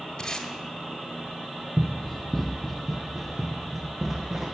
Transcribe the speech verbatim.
(no speech)